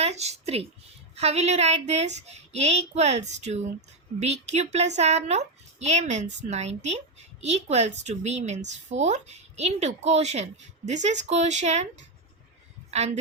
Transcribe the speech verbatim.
much? three. How will you write this? A equals to B cube plus R, no? A means nineteen equals to B means four into quotient. This is quotient and